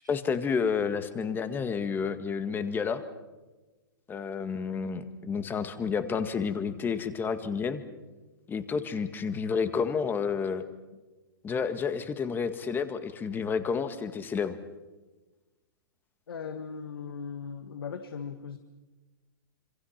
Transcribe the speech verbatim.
Je sais pas si t'as vu euh, la semaine dernière, il y a eu, euh, il y a eu le Met Gala. Euh, donc c'est un truc où il y a plein de célébrités, et cetera qui viennent. Et toi, tu, tu vivrais comment euh, déjà, déjà, est-ce que tu aimerais être célèbre et tu vivrais comment si tu étais célèbre? Euh, Bah là, tu viens de me poser